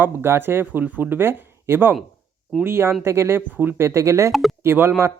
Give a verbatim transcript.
সব গাছে ফুল ফুটবে এবং কুঁড়ি আনতে গেলে ফুল পেতে গেলে কেবলমাত্র